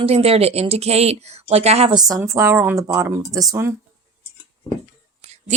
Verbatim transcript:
something there to indicate, like I have a sunflower on the bottom of this one.